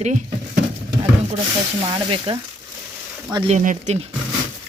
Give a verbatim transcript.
ಅದನ್ನು ಕೂಡ ಸ್ವಚ್ಛ ಮಾಡ್ಬೇಕು. ಮೊದಲೇನು ಇಡ್ತೀನಿ